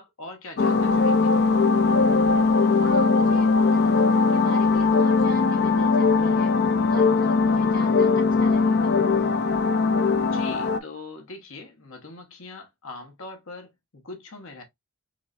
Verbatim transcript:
और क्या जानना चाहेंगे? हाँ, मुझे मतलब उसके बारे में और जानने में दिलचस्पी है और बहुत मुझे जानना अच्छा लगेगा। जी, तो देखिए मधुमक्खियाँ आमतौर पर गुच्छों में रहती हैं